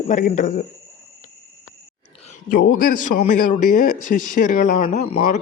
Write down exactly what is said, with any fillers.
வருகின்றது. யோகர் சுவாமிகளுடைய சிஷ்யர்களான மார்க்